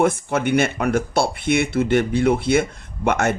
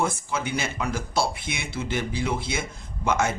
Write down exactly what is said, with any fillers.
first coordinate on the top here to the below here, but I